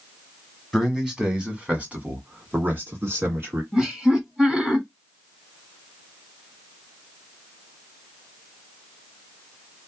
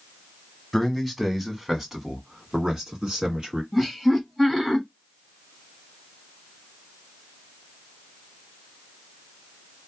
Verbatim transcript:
During these days of festival, the rest of the cemetery